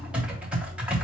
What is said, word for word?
(no speech)